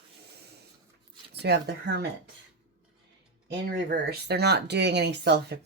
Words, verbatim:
So we have the Hermit in reverse. They're not doing any self